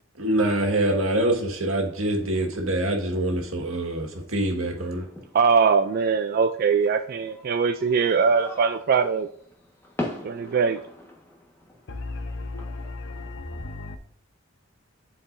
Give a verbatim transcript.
Nah, hell nah. That was some shit I just did today. I just wanted some uh some feedback on it. Oh man, okay. I can't can't wait to hear uh, the final product. Bring it back.